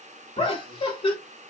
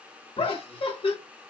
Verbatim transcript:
(no speech)